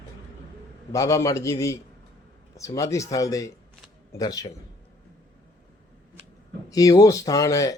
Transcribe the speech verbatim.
ਬਾਬਾ ਮੜ ਜੀ ਦੀ ਸਮਾਧੀ ਸਥਲ ਦੇ ਦਰਸ਼ਨ। ਇਹ ਉਹ ਸਥਾਨ ਹੈ